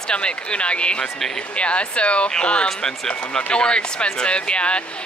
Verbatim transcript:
stomach unagi. That's me. Yeah, so... Um, or expensive. I'm not big on expensive. Or expensive, yeah.